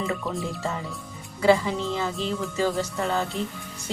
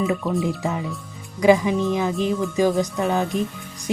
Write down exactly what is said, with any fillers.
ಕಂಡುಕೊಂಡಿದ್ದಾಳೆ. ಗೃಹಿಣಿಯಾಗಿ, ಉದ್ಯೋಗಸ್ಥಳಾಗಿ